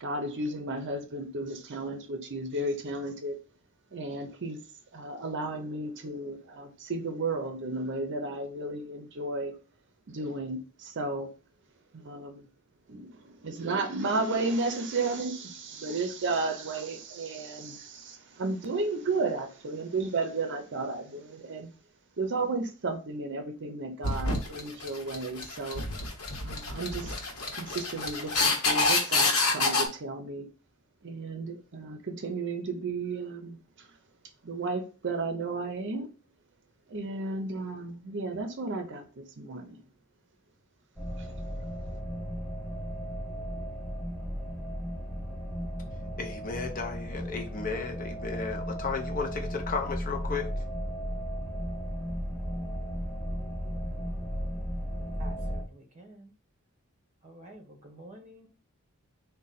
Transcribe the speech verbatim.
God is using my husband through his talents, which he is very talented, and he's uh, allowing me to uh, see the world in a way that I really enjoy doing. So um, it's not my way necessarily, but it's God's way, and I'm doing good, actually. I'm doing better than I thought I would, and there's always something in everything that God brings your way, so I'm just consistently looking for what God's trying to tell me, and uh, continuing to be um, the wife that I know I am, and um, yeah, that's what I got this morning. Amen, Diane. Amen. Amen. LaTanya, you want to take it to the comments real quick? I certainly can. All right. Well, good morning.